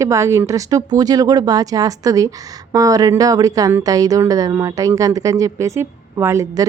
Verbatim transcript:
బాగా ఇంట్రెస్ట్, పూజలు కూడా బాగా చేస్తుంది. మా రెండో ఆవిడకి అంత ఇది ఉండదు అనమాట. ఇంకా అందుకని చెప్పేసి వాళ్ళిద్దరు